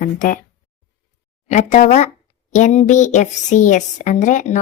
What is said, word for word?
ಅಂತೆ. ಅಥವಾ N B F C S ಅಂದ್ರೆ